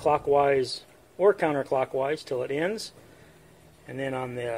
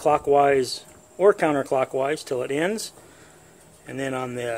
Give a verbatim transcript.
clockwise or counterclockwise till it ends, and then on the